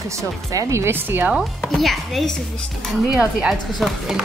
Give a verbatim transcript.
Gezocht, hè? Die wist hij al. Ja, deze wist hij al. En die had hij uitgezocht in